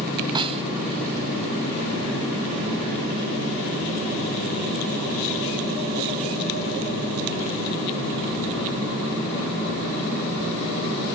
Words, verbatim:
(no speech)